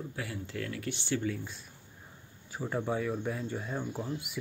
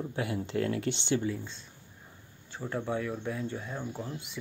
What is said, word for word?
बहन थे, यानी कि सिबलिंग्स, छोटा भाई और बहन जो है उनको हम